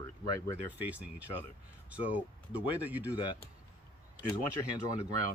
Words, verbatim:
right where they're facing each other. So the way that you do that is once your hands are on the ground,